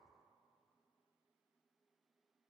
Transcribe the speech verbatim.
(no speech)